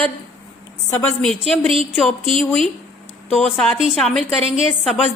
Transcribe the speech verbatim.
सब्ज मिर्चें बारीक चॉप की हुई, तो साथ ही शामिल करेंगे सब्ज